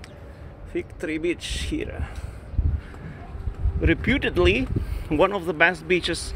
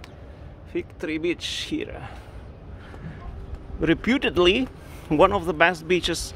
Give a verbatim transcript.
Fig Tree Beach here. Reputedly one of the best beaches